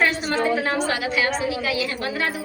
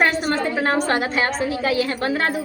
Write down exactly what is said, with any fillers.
नमस्ते प्रणाम, स्वागत है आप सभी का। ये है बंदरा